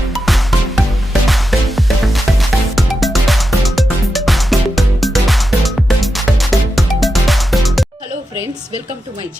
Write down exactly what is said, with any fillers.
Hello friends, welcome to my